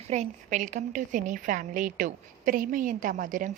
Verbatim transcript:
Friends, welcome to cine family two. ప్రేమ ఎంత మధురం